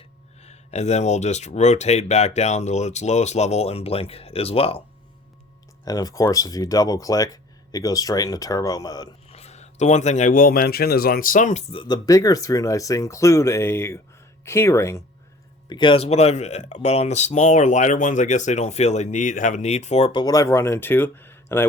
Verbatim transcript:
And then we'll just rotate back down to its lowest level and blink as well. And of course, if you double click, it goes straight into turbo mode. The one thing I will mention is on some, the bigger through knives, they include a keyring. Because what I've, but on the smaller, lighter ones, I guess they don't feel they need have a need for it. But what I've run into, and I